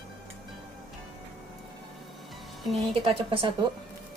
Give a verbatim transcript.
Ini kita coba satu.